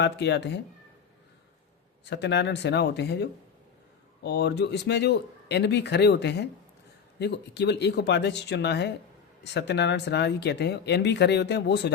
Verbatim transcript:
बात किए जाते हैं, सत्यनारायण सिन्हा होते हैं जो, और जो इसमें जो एन बी खरे होते हैं, देखो केवल एक उपाध्यक्ष चुनना है, सत्यनारायण सिन्हा जी कहते हैं, एन बी खरे होते हैं वो